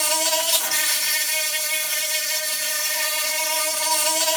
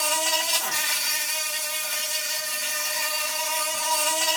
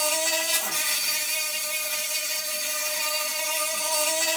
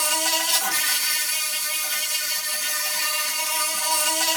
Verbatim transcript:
(no speech)